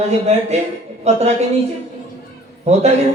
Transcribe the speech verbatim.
आगे बैठे पतरा के नीचे होता क्या